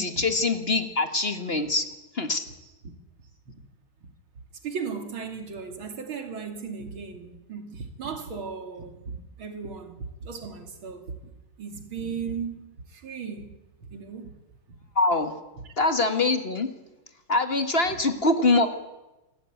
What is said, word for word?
chasing big achievements. Hmm. Speaking of tiny joys, I started writing again. Hmm. Not for everyone, just for myself. It's been free, you know. Wow, that's amazing. I've been trying to cook more.